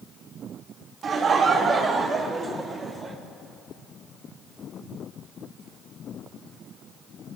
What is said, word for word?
(no speech)